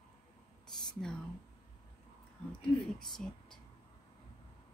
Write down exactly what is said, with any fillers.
Just now how to fix it.